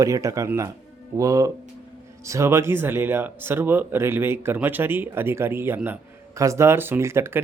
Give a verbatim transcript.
पर्यटकांना व सहभागी झालेल्या सर्व रेल्वे कर्मचारी अधिकारी यांना खासदार सुनील तटकरे